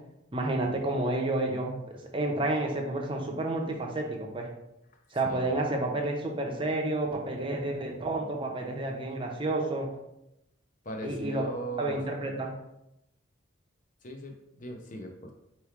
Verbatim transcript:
Imagínate cómo ellos, ellos entran en ese papel, son súper multifacéticos, pues. O sea, pueden Sí. hacer papeles súper serios, papeles de, de tonto, papeles de alguien gracioso, y, y lo sabe Parecido. interpretar. Sí, sí, di- sigue, pues.